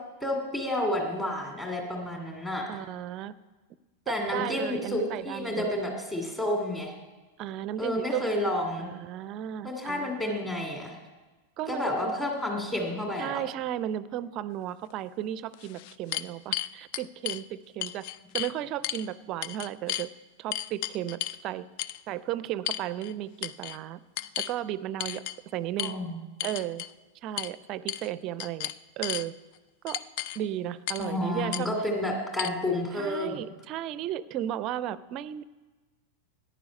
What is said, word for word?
เปรี้ยวๆหวานๆอะไรประมาณนั้นน่ะอ่าแต่ได้น้ำจิ้มเลยอันนี้ใส่สุกี้ได้เลยมันจะเป็นแบบสีส้มไงอ่าเออน้ำจิ้มสีไม่เคส้มยลองอ่ารสชาติมันเป็นไงอ่ะก็แบบก็มันว่าเพิ่มความเค็มเข้าไปใช่เหรอใช่มันจะเพิ่มความนัวเข้าไปคือนี่ชอบกินแบบเค็มอันนี้เอาปะติดเค็มติดเค็มจะจะไม่ค่อยชอบกินแบบหวานเท่าไหร่แต่จะชอบติดเค็มแบบใส่ใส่เพิ่มเค็มเข้าไปมันจะมีกลิ่นปลาร้าแล้วก็บีบมะนาวเหยาะใส่นิดนึอ๋องเออใช่ใส่พริกใส่กระเทียมอะไรเงี้ยเออก็ดีนะอร่อ๋ออยดีพี่อาชอบก็เป็นแบบการปรุงใช่เพิ่มใช่นี่ถึงบอกว่าแบบไม่